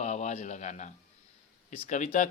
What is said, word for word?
आवाज़ लगाना। इस कविता